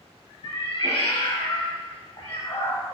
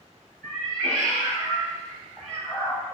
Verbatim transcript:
(no speech)